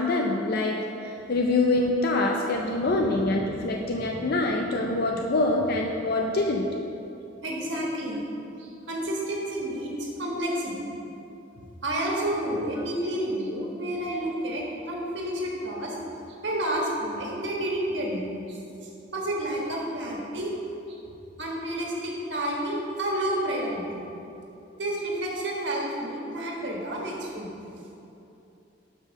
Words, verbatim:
them, like reviewing tasks in the morning and reflecting at night on what worked and what didn't. Exactly. Consistency beats complexity. I also do a weekly review where I look at unfinished tasks and ask why they didn't get done. Was it lack of clarity, unrealistic timing, or low priority? This reflection helps me plan better next week.